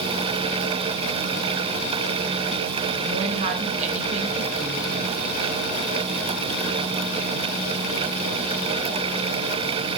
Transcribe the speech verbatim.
When having anything to do.